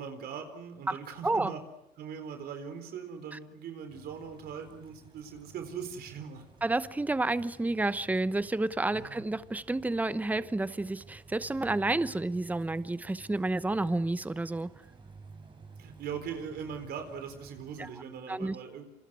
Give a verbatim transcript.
im Garten und Ach dann kommen so. immer kommen wir immer drei Jungs hin und dann gehen wir in die Sauna, unterhalten uns 'n bisschen. Das ist ganz lustig immer. Ah, das klingt aber eigentlich mega schön. Solche Rituale könnten doch bestimmt den Leuten helfen, dass sie sich selbst wenn man alleine so in die Sauna geht vielleicht findet man ja Saunahomies oder so. Ja, okay, i in meinem Garten wäre das 'n bisschen Ja, gruselig, wenn dann auf dann nicht. einmal irgend